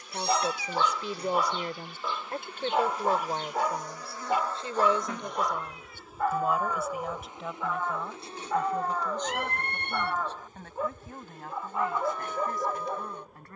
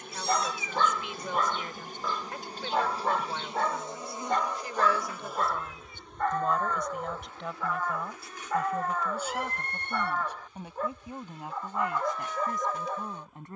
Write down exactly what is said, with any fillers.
cowslips and the speedwells near them. I think you're very full of wildflowers." She rose and took his arm. "Water is the object of my thought. I feel the full shock of the flood, and the quick yielding of the waves that crisp and curl and